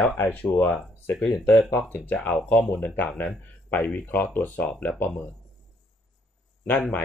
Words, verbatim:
แล้ว Azure Security Center ก็ถึงจะเอาข้อมูลดังกล่าวนั้นไปวิเคราะห์ตรวจสอบและประเมินนั่นหมาย